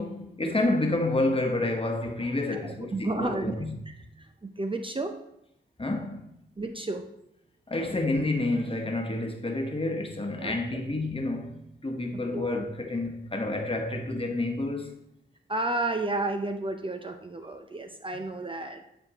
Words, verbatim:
It's kind of become vulgar, but I watched the previous episodes, the old God. ones. Okay, which show? Huh? Which show? Uh, It's a Hindi name, so I cannot really spell it here. It's on N T V, you know, two people who are getting kind of attracted to their neighbors. Ah, yeah, I get what you're talking about. Yes, I know that.